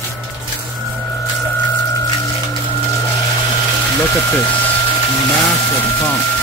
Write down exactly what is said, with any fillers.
Look at this massive pump.